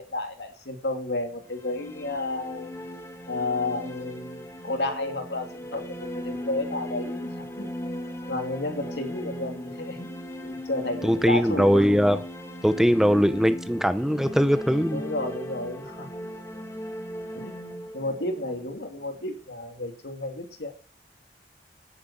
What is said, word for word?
hiện đại lại xuyên không về một thế giới uh, uh, cổ đại hoặc là xuyên không một thế giới nào đấy và người nhân vật chính được trở thành tu tiên rồi uh, tu tiên rồi luyện lên chân cảnh các thứ các thứ. Đúng rồi, đúng rồi. Cái mô típ này đúng là cái mô típ mà người Trung hay viết chuyện.